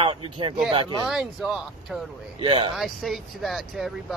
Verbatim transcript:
out, you can't go yeah, back in. Yeah, mine's off totally. Yeah. I say to that to everybody.